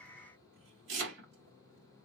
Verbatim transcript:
(no speech)